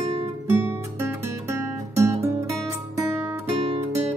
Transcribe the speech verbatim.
(no speech)